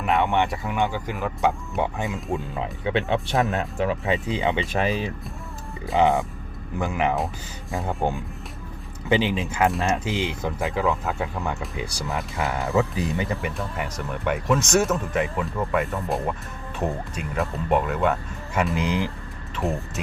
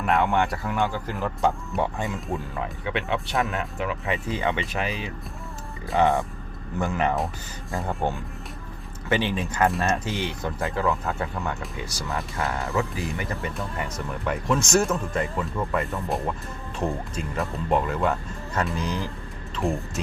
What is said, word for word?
หนาวมาจากข้างนอกก็ขึ้นรถปรับเบาะให้มันอุ่นหน่อยก็เป็นออปชั่นนะสำหรับใครที่เอาไปใช้เมืองหนาวนะครับผมเป็นอีกหนึ่งคันนะที่สนใจก็ลองทักกันเข้ามากับเพจสมาร์ทคาร์รถดีไม่จำเป็นต้องแพงเสมอไปคนซื้อต้องถูกใจคนทั่วไปต้องบอกว่าถูกจริงแล้วผมบอกเลยว่าคันนี้ถูกจริง